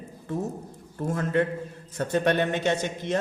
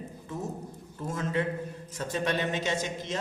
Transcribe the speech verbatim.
To two hundred. सबसे पहले हमने क्या चेक किया,